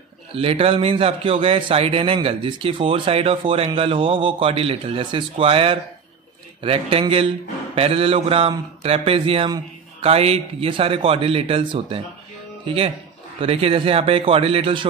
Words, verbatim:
Lateral means आपके हो गए साइड एंड एंगल, जिसकी फोर साइड और फोर एंगल हो वो क्वाड्रिलेटरल, जैसे square, rectangle, parallelogram, trapezium, kite, ये सारे क्वाड्रिलेटरल्स होते हैं। ठीक है, तो देखिए जैसे यहाँ पे एक क्वाड्रिलेटरल